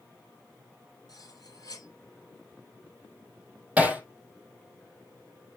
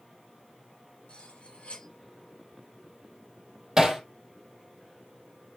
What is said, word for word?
(no speech)